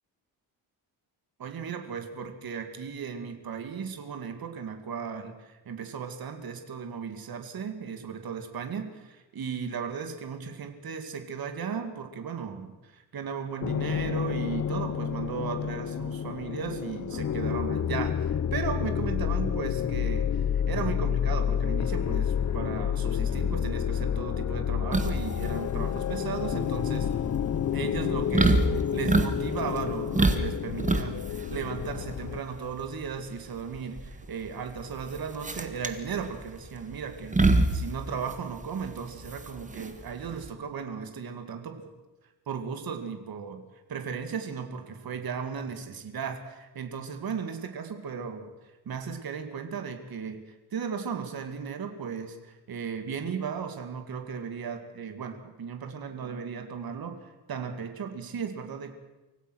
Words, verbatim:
Oye, mira, pues porque aquí en mi país hubo una época en la cual empezó bastante esto de movilizarse, eh, sobre todo España, y la verdad es que mucha gente se quedó allá porque, bueno, ganaba un buen dinero y todo, pues mandó a traer a sus familias y se quedaron allá. Pero me comentaban pues que era muy complicado porque al inicio pues para subsistir pues tenías que hacer todo tipo de trabajo y eran trabajos pesados, entonces ellos lo que les motivaba, lo, lo que les permitía levantarse temprano todos los días, irse a dormir eh, a altas horas de la noche, era el dinero, porque decían, mira que si no trabajo no como, entonces era como que a ellos les tocó, bueno, esto ya no tanto por gustos ni por preferencias, sino porque fue ya una necesidad. Entonces, bueno, en este caso, pero me haces caer en cuenta de que tienes razón, o sea, el dinero pues eh, viene y va, o sea, no creo que debería, eh, bueno, opinión personal, no debería tomarlo tan a pecho. Y sí, es verdad de